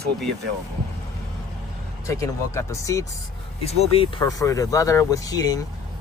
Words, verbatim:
will be available. Taking a look at the seats, these will be perforated leather with heating